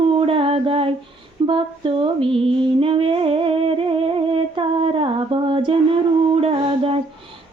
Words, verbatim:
રૂડા ગાય ભક્તો વિનવે રે તારા ભજન રૂડા ગાય